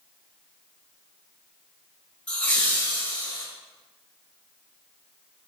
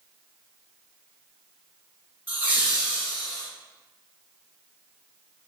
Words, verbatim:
(no speech)